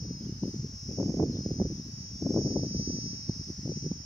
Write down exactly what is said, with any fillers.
(no speech)